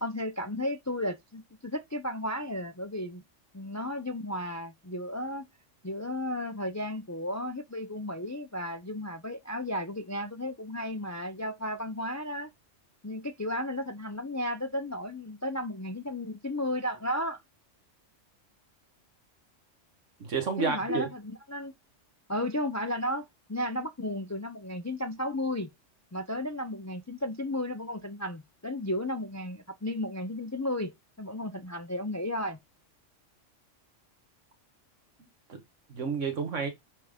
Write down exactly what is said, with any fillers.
Con sẽ cảm thấy tôi là tôi thích cái văn hóa này là bởi vì nó dung hòa giữa giữa thời gian của hippie của Mỹ và dung hòa với áo dài của Việt Nam. Tôi thấy cũng hay mà, giao thoa văn hóa đó. Nhưng cái kiểu áo này nó thịnh hành lắm nha, tới đến nỗi tới năm một nghìn chín trăm chín mươi đó đó. Chị sống chứ dài không phải là nó, thịnh, nó, nó ừ chứ không phải là nó nha, nó bắt nguồn từ năm một nghìn chín trăm sáu mươi mà tới đến năm một nghìn chín trăm chín mươi nó vẫn còn thịnh hành, đến giữa năm một nghìn thập niên một nghìn chín trăm chín mươi nó vẫn còn thịnh hành thì ông nghĩ rồi. Dùng vậy cũng hay.